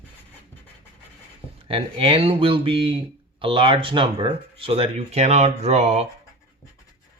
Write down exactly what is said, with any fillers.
and n will be a large number so that you cannot draw